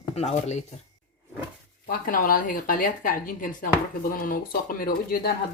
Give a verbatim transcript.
an hour later waa kana walaalahay qaliyaadka cajiinkan sidaan quruxda badan oo noogu soo qamiro u jeedaan.